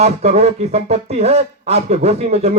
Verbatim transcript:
आठ करोड़ की संपत्ति है, आपके घोसी में जमीन